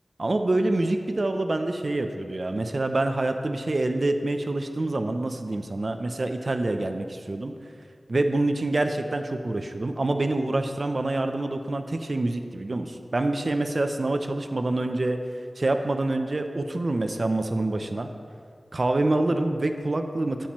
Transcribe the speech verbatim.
Ama böyle müzik bir de abla bende şey yapıyordu ya. Mesela ben hayatta bir şey elde etmeye çalıştığım zaman nasıl diyeyim sana? Mesela İtalya'ya gelmek istiyordum. Ve bunun için gerçekten çok uğraşıyordum. Ama beni uğraştıran, bana yardıma dokunan tek şey müzikti, biliyor musun? Ben bir şeye mesela sınava çalışmadan önce, şey yapmadan önce otururum mesela masanın başına. Kahvemi alırım ve kulaklığımı